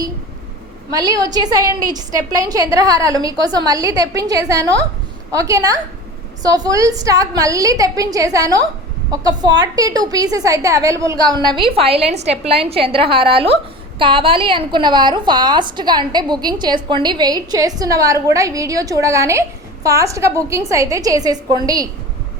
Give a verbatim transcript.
మళ్ళీ వచ్చేసాయండి step line చంద్రహారాలు మీకోసం మళ్ళీ తెప్పించేశాను, ఓకేనా. సో ఫుల్ స్టాక్ మళ్ళీ తెప్పించేశాను. ఒక ఫార్టీ టూ పీసెస్ అయితే అవైలబుల్గా ఉన్నవి ఫైవ్ లైన్ స్టెప్ లైన్ చంద్రహారాలు. కావాలి అనుకున్న వారు ఫాస్ట్గా అంటే బుకింగ్ చేసుకోండి. వెయిట్ చేస్తున్న వారు కూడా ఈ వీడియో చూడగానే ఫాస్ట్గా బుకింగ్స్ అయితే చేసేసుకోండి.